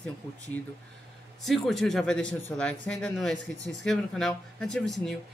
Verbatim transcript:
tenham curtido. Se curtiu, já vai deixando seu like. Se ainda não é inscrito, se inscreva no canal, ative o sininho